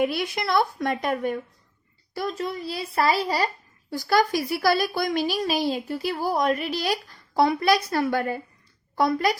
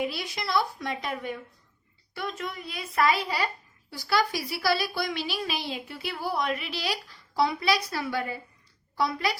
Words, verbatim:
Variation of matter wave. तो जो ये साई है उसका फिजिकली कोई मीनिंग नहीं है क्योंकि वो ऑलरेडी एक कॉम्प्लेक्स नंबर है। कॉम्प्लेक्स